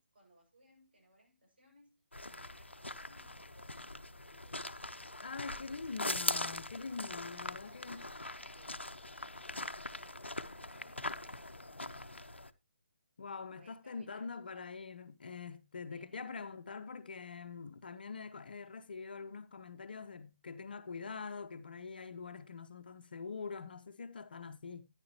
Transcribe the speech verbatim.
cuando va subiendo, tiene varias estaciones. Ay, qué lindo, qué lindo, la verdad que... Wow, me estás tentando para ir. Este, te quería preguntar porque mm, también he, he recibido algunos comentarios de que tenga cuidado, que por ahí hay lugares que no son tan seguros. No sé si esto es tan así.